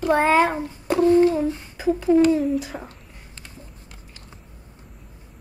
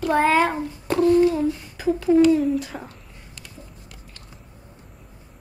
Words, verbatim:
Bam, boom, boom, boom.